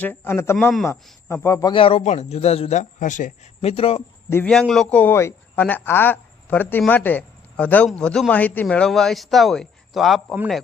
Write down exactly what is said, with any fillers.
અને તમામમાં પગારો પણ જુદા જુદા હશે। મિત્રો, દિવ્યાંગ લોકો હોય અને આ ભરતી માટે વધુ માહિતી મેળવવા ઈચ્છતા હોય તો આપ અમને